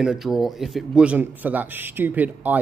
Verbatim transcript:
in a drawer if it wasn't for that stupid